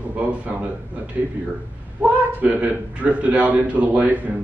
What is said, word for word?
above found a, a tapir. What? That had drifted out into the lake and